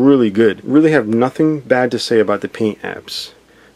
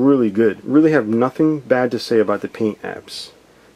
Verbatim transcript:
really good. Really have nothing bad to say about the paint apps.